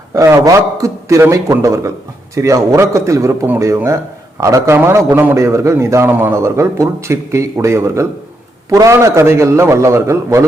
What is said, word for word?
வாக்கு திறமை கொண்டவர்கள், சரியா, உறக்கத்தில் விருப்பம் உடையவங்க, அடக்கமான குணமுடையவர்கள், நிதானமானவர்கள், பொருட்சேர்க்கை உடையவர்கள், புராண கதைகளில் வல்லவர்கள், வலு